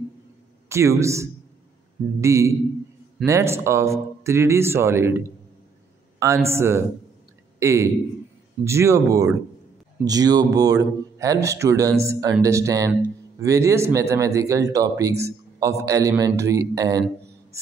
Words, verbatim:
cubes. D. Nets of three D solid. Answer A. Geoboard. Geoboard helps students understand various mathematical topics of elementary and